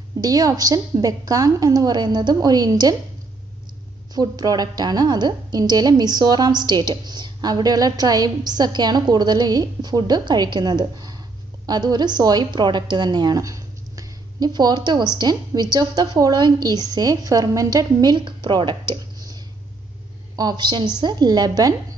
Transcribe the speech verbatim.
D option ബെക്കാൻ എന്ന് പറയുന്നതും ഒരു ഇന്ത്യൻ ഫുഡ് പ്രോഡക്റ്റ് ആണ്. അത് ഇന്ത്യയിലെ മിസോറാം സ്റ്റേറ്റ്, അവിടെയുള്ള ട്രൈബ്സ് ഒക്കെയാണ് കൂടുതൽ ഈ ഫുഡ് കഴിക്കുന്നത്. അതും ഒരു സോയ് പ്രോഡക്റ്റ് തന്നെയാണ്. ഇനി fourth question, which of the following is A fermented milk product? Options ലെബൻ,